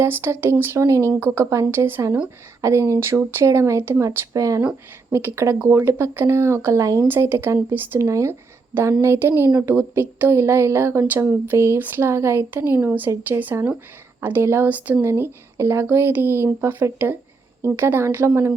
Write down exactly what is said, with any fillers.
Disaster థింగ్స్లో నేను ఇంకొక పని చేశాను, అది నేను షూట్ చేయడం అయితే మర్చిపోయాను. మీకు ఇక్కడ గోల్డ్ పక్కన ఒక లైన్స్ అయితే కనిపిస్తున్నాయి, దాన్ని అయితే నేను టూత్ పిక్తో ఇలా ఇలా కొంచెం వేవ్స్ లాగా అయితే నేను సెట్ చేశాను. అది ఎలా వస్తుందని. ఎలాగో ఇది ఇంపర్ఫెక్ట్, ఇంకా దాంట్లో మనం